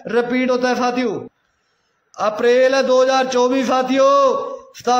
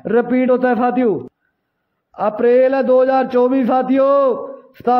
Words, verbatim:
Repeat होता है साथियों, अप्रैल दो हजार चौबीस साथियों।